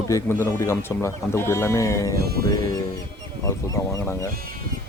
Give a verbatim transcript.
குட்டி எக்மந்தன குட்டி காமிச்சோம்ல அந்த குட்டி எல்லாமே ஒரே ஆள்கள் தான் வாங்கினாங்க.